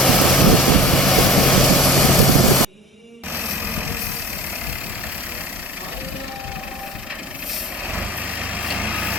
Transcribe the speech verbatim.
(no speech)